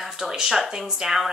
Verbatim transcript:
have to like shut things down